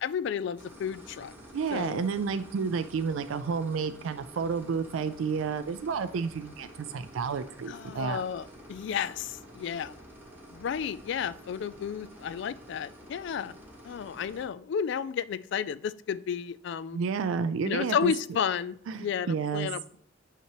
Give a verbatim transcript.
everybody loves a food truck. Yeah, so. And then like do like even like a homemade kind of photo booth idea. There's a lot of things you can get just like Dollar Tree for that. Uh, yes, yeah. Right, yeah, photo booth. I like that. Yeah. Oh, I know. Ooh, now I'm getting excited. This could be, um, Yeah, you you're know, gonna it's have always this. fun. Yeah, to plan a Yes.